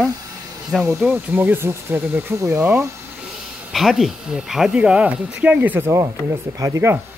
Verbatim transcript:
지상고도 주먹이 쑥 들어가도 크고요. 바디, 예, 바디가 좀 특이한 게 있어서 올렸어요. 바디가